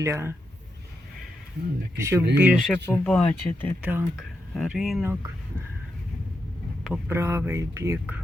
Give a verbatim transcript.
Щоб ринок, більше це... побачити, так, ринок по правий бік.